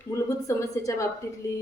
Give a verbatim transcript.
मूलभूत समस्येच्या बाबतीतली